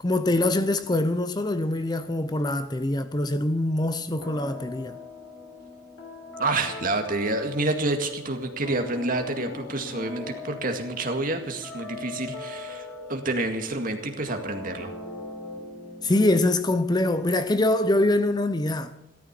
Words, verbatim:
Como te di la opción de escoger uno solo, yo me iría como por la batería, pero ser un monstruo con la batería. Ah, la batería. Mira, yo de chiquito me quería aprender la batería, pero pues obviamente porque hace mucha bulla, pues es muy difícil obtener el instrumento y pues aprenderlo. Sí, eso es complejo. Mira que yo, yo vivo en una unidad.